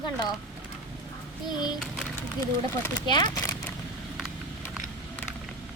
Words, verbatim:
കണ്ടോ ഈ ഇതുകൂടെ പൊട്ടിക്കാം.